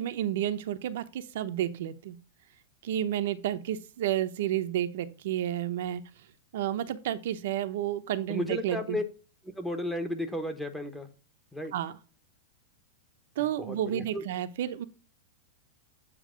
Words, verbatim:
मैं इंडियन छोड़ के बाकी सब देख लेती हूँ कि मैंने टर्किश सीरीज देख रखी है मैं अ, मतलब टर्किश है वो तो कंटेंट मुझे देख लगता है लेती आपने हूँ। उनका बॉर्डरलैंड भी देखा होगा जापान का, राइट? हाँ, तो बहुत वो भी बढ़िया। तो देखा है फिर